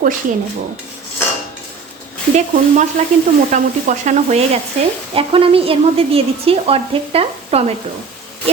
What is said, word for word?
কষিয়ে নেব। দেখুন মশলা কিন্তু মোটামুটি কষানো হয়ে গেছে। এখন আমি এর মধ্যে দিয়ে দিচ্ছি অর্ধেকটা টমেটো।